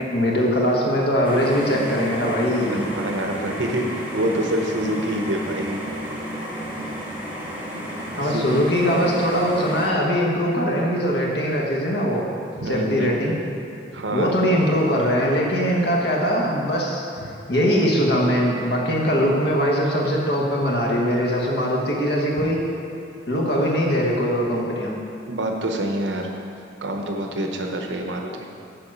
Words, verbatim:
Middle class में तो average भी चेक करेंगे ना भाई। वो तो सर सुजुकी ही है भाई। हाँ सुजुकी का बस थोड़ा वो सुना है अभी इम्प्रूव कर रहे हैं, जो रेटिंग रहती थी ना वो सेफ्टी रेटिंग हाँ। वो थोड़ी इम्प्रूव कर रहे हैं, लेकिन इनका क्या था बस यही इशू था मेन। बाकी इनका लुक में भाई सब सबसे टॉप में बना रही है मेरे हिसाब से। मारुति की जैसी कोई लुक अभी नहीं दे रही कोई कंपनियाँ। बात तो सही है यार, काम तो बहुत ही अच्छा कर रही है मारुति।